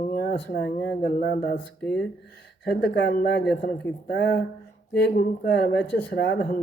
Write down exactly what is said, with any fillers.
ਸੁਣਾਈਆਂ ਗੱਲਾਂ ਦੱਸ ਕੇ ਸਿੱਧ ਕਰਨ ਦਾ ਯਤਨ ਕੀਤਾ ਕਿ ਗੁਰੂ ਘਰ ਵਿੱਚ ਸਰਾਧ ਹੁੰਦਾ